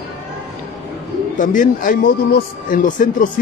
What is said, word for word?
También hay módulos en los centros